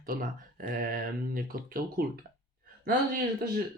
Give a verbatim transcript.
to na e, kotkę okultę. Mam nadzieję, że też